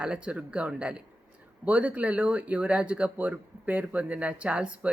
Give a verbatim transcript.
చాలా చురుగ్గా ఉండాలి. బోధకులలో యువరాజుగా పోరు పేరు పొందిన చార్ల్స్